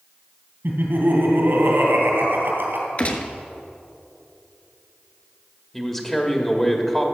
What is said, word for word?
He was carrying away the copper.